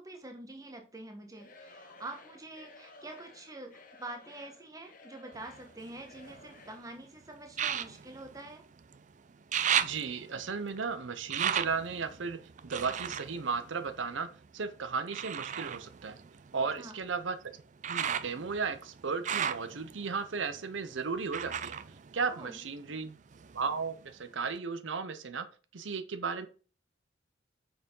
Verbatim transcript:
भी ज़रूरी ही लगते हैं मुझे। आप मुझे क्या कुछ बातें ऐसी हैं जो बता सकते हैं जिन्हें सिर्फ़ कहानी से समझना मुश्किल होता है? जी, असल में ना मशीन चलाने या फिर दवा की सही मात्रा बताना सिर्फ कहानी से मुश्किल हो सकता है। और इसके हाँ। अलावा तकनीकी डेमो या एक्सपर्ट की मौजूदगी यहाँ फिर ऐसे में ज़रूरी हो जाती है। क्या आप ओह! मशीनरी, दवाओं या सरकारी योजनाओं में से ना किसी एक के बारे में